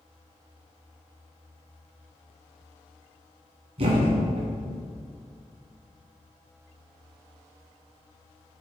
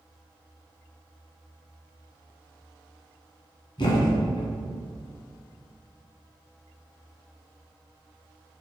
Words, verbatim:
(no speech)